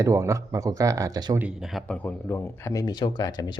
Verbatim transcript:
ดวงเนาะบางคนก็อาจจะโชคดีนะครับบางคนดวงถ้าไม่มีโชคก็อาจจะไม่โชค